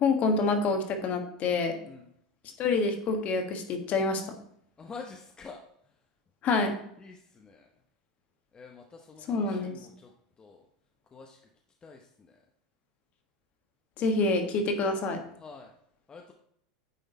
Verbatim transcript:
香港とマカオ行きたくなって、うん。一人で飛行機予約して行っちゃいました。あ、マジっすか。はい。いいっすね。えーまたそのそうなんです。話もちょっと詳しく聞きたいっすね。ぜひ聞いてください。はい。ありがとう